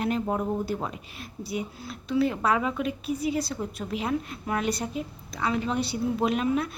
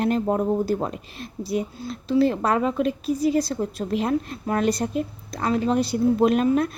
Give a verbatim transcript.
বিহানের বড় বৌদি বলে যে তুমি বারবার করে কী জিজ্ঞাসা করছো বিহান মোনালিসাকে, আমি তোমাকে সেদিন বললাম না